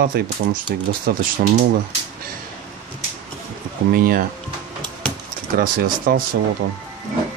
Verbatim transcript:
Потому что их достаточно много. Как у меня как раз и остался. Вот он.